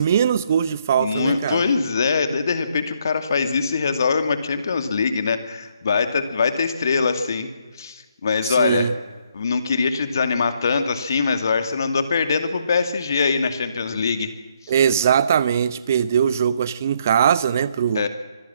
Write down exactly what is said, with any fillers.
menos gols de falta, Muito, né, cara? Pois é, daí de repente o cara faz isso e resolve uma Champions League, né? Vai ter, vai ter estrela, assim. Mas sim, olha, não queria te desanimar tanto assim, mas o Arsenal andou perdendo pro P S G aí na Champions League. Exatamente, perdeu o jogo, acho que em casa, né, pro... É.